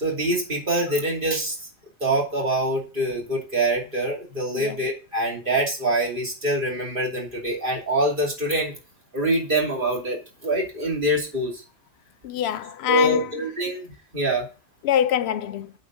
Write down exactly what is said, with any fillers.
So these people didn't just talk about uh, good character; they Yeah. lived it, and that's why we still remember them today. And all the students read them about it, right, in their schools. Yeah, So and building, yeah. yeah, you can continue.